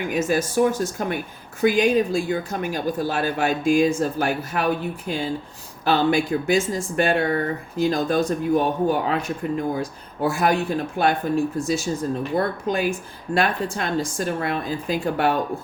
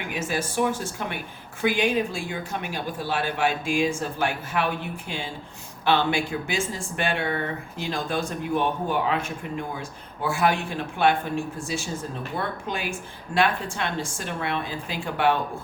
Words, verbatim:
is that source is coming creatively. You're coming up with a lot of ideas of like how you can um, make your business better. You know, those of you all who are entrepreneurs, or how you can apply for new positions in the workplace. Not the time to sit around and think about